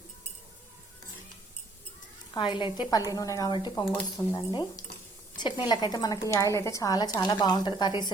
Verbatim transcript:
Oil అయితే పల్లి నూనె కాబట్టి పొంగొస్తుందండి. చట్నీలకైతే మనకి ఈ ఆయిల్ అయితే చాలా చాలా బాగుంటుంది కర్రీస్